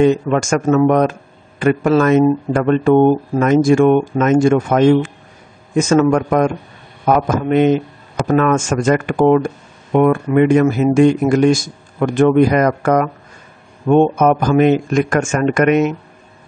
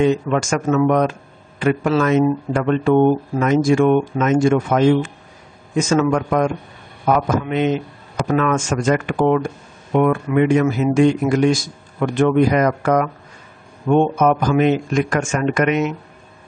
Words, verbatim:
WhatsApp number triple nine double two nine zero nine zero five, इस number पर आप हमें अपना सब्जेक्ट कोड और मीडियम हिंदी इंग्लिश और जो भी है आपका वो आप हमें लिखकर सेंड करें।